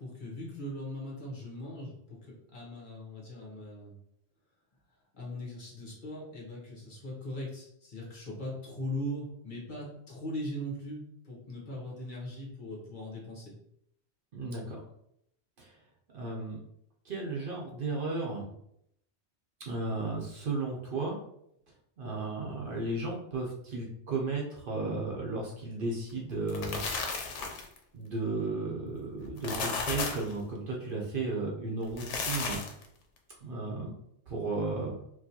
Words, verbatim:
pour que, vu que le lendemain matin je mange, pour que à ma, on va dire à ma, à mon exercice de sport, et ben que ça soit correct. C'est-à-dire que je sois pas trop lourd, mais pas trop léger non plus, pour ne pas avoir d'énergie pour pouvoir en dépenser. D'accord. Euh, quel genre d'erreur, euh, selon toi, euh, les gens peuvent-ils commettre euh, lorsqu'ils décident euh, de, de se créer, comme, comme toi tu l'as fait, euh, une routine euh, pour, euh,